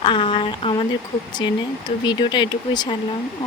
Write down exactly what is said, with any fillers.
আর আমাদের খুব চেনে। তো ভিডিওটা এটুকুই ছাড়লাম।